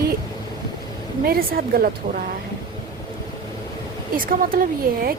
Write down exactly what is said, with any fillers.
कि मेरे साथ गलत हो रहा है। इसका मतलब ये है